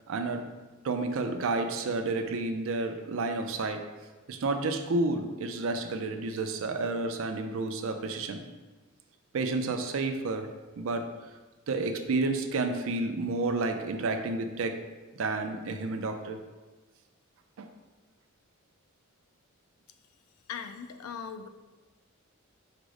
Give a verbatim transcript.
anatomical guides uh, directly in their line of sight. It's not just cool, it drastically reduces uh, errors and improves uh, precision. Patients are safer, but the experience can feel more like interacting with tech than a human doctor. And uh,